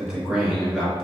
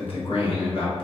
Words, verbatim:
the grain about